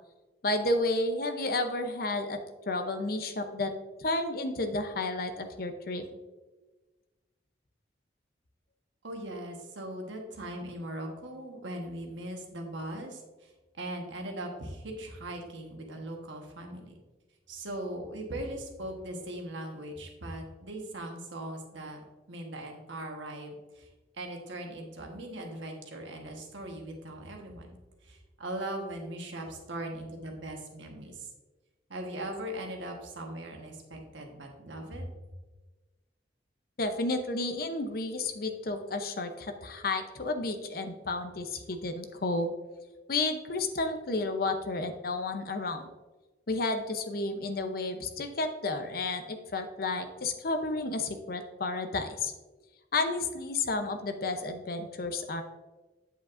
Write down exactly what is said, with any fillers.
By the way, have you ever had a travel mishap that turned into the highlight of your trip? Oh, yes. So that time in Morocco when we missed the bus and ended up hitchhiking with a local family. So we barely spoke the same language, but they sang songs that mean the entire ride, and it turned into a mini adventure and a story we tell everyone. I love when mishaps turn into the best memories. Have you ever ended up somewhere unexpected but love it? Definitely in Greece, we took a shortcut hike to a beach and found this hidden cove with crystal clear water and no one around. We had to swim in the waves to get there, and it felt like discovering a secret paradise. Honestly, some of the best adventures are